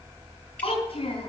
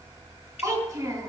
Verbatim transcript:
Thank you.